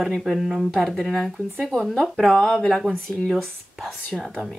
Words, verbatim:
per non perdere neanche un secondo, però ve la consiglio spassionatamente.